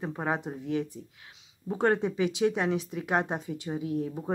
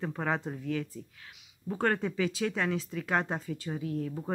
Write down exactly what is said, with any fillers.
împăratul vieții. Bucură-te pe cetea nestricată a fecioriei, bucură